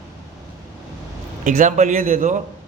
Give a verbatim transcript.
example ये दे दो